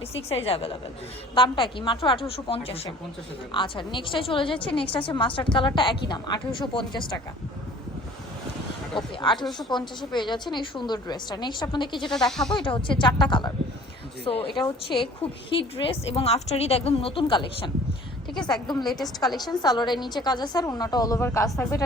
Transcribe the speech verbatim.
Six size available. দামটা কি? মাত্র আঠারোশো পঞ্চাশে। আচ্ছা নেক্সটে চলে যাচ্ছে। নেক্সট আছে মাস্টার্ড কালারটা, একই দাম আঠারোশো পঞ্চাশ টাকা। ওকে আঠারোশো পঞ্চাশে পেয়ে যাচ্ছেন এই সুন্দর ড্রেসটা। নেক্সট আপনাদেরকে যেটা দেখাবো এটা হচ্ছে চারটা কালার। সো এটা হচ্ছে খুব হিট ড্রেস এবং আফটার ঈদ একদম নতুন কালেকশন, ঠিক আছে, একদম লেটেস্ট কালেকশন। সালোয়ারের নিচে কাজ আছে আর অন্যটা অল ওভার কাজ থাকবে।